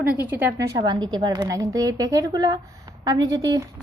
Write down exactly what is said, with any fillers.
কোনো কিছুতে আপনার সাবান দিতে পারবেন না। কিন্তু এই প্যাকেটগুলো আপনি যদি